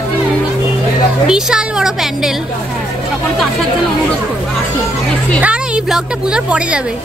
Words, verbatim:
বিশাল বড় প্যান্ডেল, সকলকে আসার জন্য অনুরোধ করবো। আরে এই ব্লগটা পুজোর পরে যাবে।